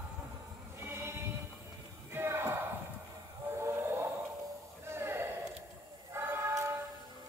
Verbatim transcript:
(no speech)